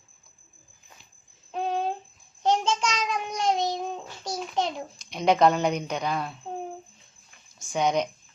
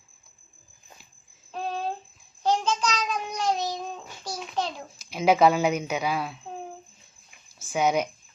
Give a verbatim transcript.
ఎండాకాలంలో తింటారా? సరే.